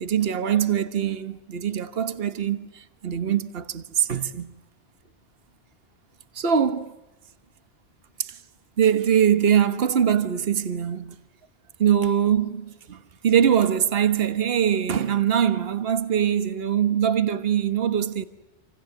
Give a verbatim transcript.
They did their white wedding, they did their court wedding, and they went back to the city. So they they, they have gotten back to the city now. You know, the lady was excited. Hey, I'm now in my husband's place, you know, lovey dovey, you know, those things.